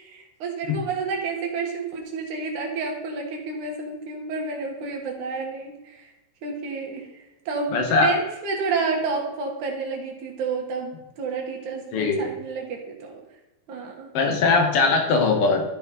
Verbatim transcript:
बस मेरे को पता था कैसे क्वेश्चन पूछने चाहिए ताकि आपको लगे कि मैं सुनती हूँ, पर मैंने उनको ये बताया नहीं, क्योंकि तब वैसे टेंथ में थोड़ा टॉप वॉप करने लगी थी, तो तब थोड़ा टीचर्स पूछने लगे थे, तो हाँ। वैसे आप चालाक तो हो बहुत।